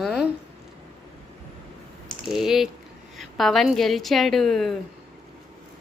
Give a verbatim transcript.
ఏ పవన్ గెలిచాడు.